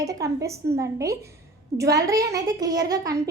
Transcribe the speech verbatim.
అయితే కనిపిస్తుందండి. జ్యువెలరీ అనేది క్లియర్గా కనిపి